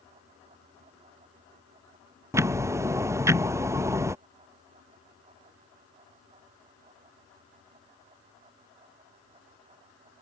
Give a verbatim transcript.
(no speech)